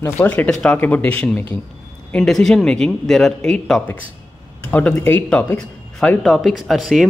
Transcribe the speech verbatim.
Now first let us talk about decision making. In decision making there are eight topics. Out of the eight topics, five topics are same